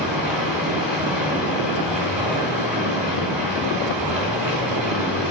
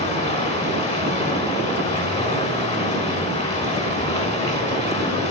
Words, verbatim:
(no speech)